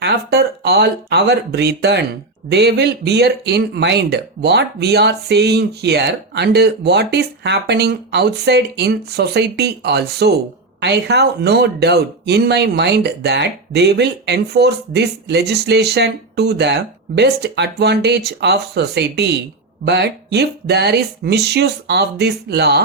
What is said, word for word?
After all our breathen, they will bear in mind what we are saying here and what is happening outside in society also. I have no doubt in my mind that they will enforce this legislation to the best advantage of society. But if there is misuse of this law,